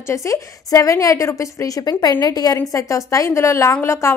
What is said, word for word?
వచ్చేసి seven eighty rupees free shipping. Pendant ear rings అయితే వస్తాయి. ఇందులో లాంగ్ లో